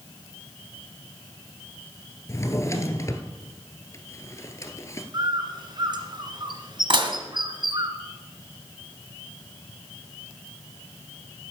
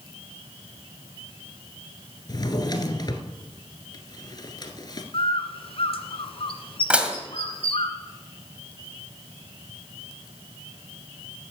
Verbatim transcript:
(no speech)